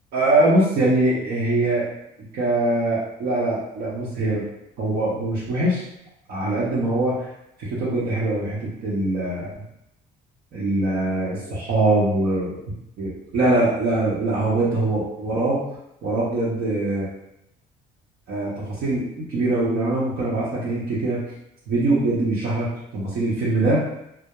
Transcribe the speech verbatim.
آه بص يعني هي ك لا لا لا بص هي هو مش وحش على قد ما هو فكرته بجد حلوه قوي حته ال... ال... الصحاب و... لا لا لا لا هو بجد هو وراه وراه بجد آه تفاصيل كبيره قوي. انا ممكن ابعت لك لينك كده فيديو بجد بيشرح لك تفاصيل الفيلم ده.